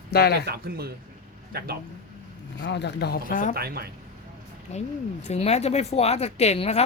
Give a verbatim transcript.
ได้เลยสามขึ้นมือจากดอกอ้าวจากดอกครับสไตล์ใหม่ถึงแม้จะไม่ฟัวแต่เก่งนะครับ